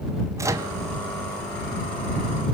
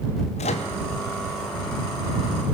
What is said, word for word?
(no speech)